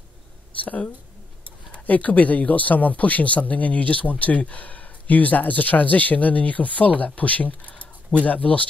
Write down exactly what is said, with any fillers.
So it could be that you've got someone pushing something and you just want to use that as a transition, and then you can follow that pushing with that velocity